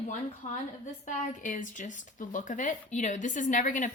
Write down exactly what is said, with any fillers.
One con of this bag is just the look of it. You know, this is never gonna